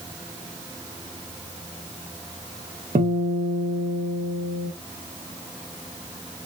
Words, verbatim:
(no speech)